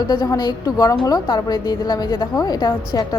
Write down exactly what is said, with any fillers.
তেলটা যখন একটু গরম হলো তারপরে দিয়ে দিলাম এই যে দেখো এটা হচ্ছে একটা